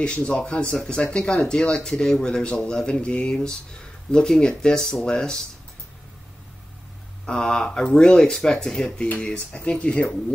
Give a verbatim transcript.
all kinds of stuff, because I think on a day like today where there's eleven games, looking at this list, uh, I really expect to hit these. I think you hit